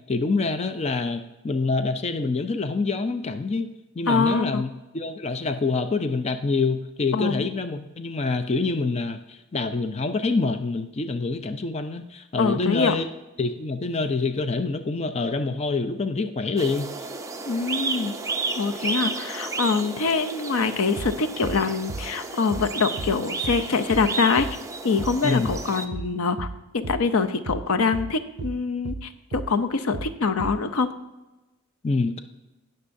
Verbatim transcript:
Thì đúng ra đó là mình, à, đạp xe thì mình vẫn thích là hóng gió, ngắm cảnh chứ, nhưng mà nếu là À. vô cái loại xe đạp phù hợp á thì mình đạp nhiều thì cơ thể Ờ. diễn ra một nhưng mà, kiểu như, mình, à, đạp thì mình hổng có thấy mệt, mình chỉ tận hưởng cái cảnh xung quanh á. Ờ, thì Ờ, tới tớ hiểu. nơi thì khi mà tới nơi thì thì cơ thể mình nó cũng, ờ, ra mồ hôi thì lúc đó mình thấy khỏe liền. Ừm, ồ, thế à? Ờ, thế ngoài cái sở thích, kiểu là, ờ, vận động, kiểu, xe chạy xe đạp ra ấy, thì không biết là Ừm. cậu còn, ờ hiện tại bây giờ thì cậu có đang thích, ưm, kiểu, có một cái sở thích nào đó nữa không? Ừm.